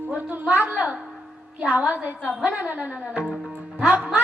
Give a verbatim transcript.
वरतून मारलं की आवाज यायचा भन न न न न थाप